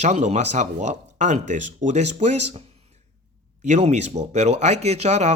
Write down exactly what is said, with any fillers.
echando más agua antes o después y lo mismo, pero hay que echar